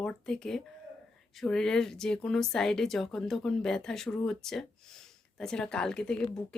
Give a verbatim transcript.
পর থেকে শরীরের যে কোনো সাইডে যখন তখন ব্যথা শুরু হচ্ছে। তাছাড়া কালকে থেকে বুকে